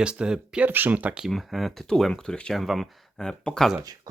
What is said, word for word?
jest pierwszym takim tytułem, który chciałem Wam pokazać.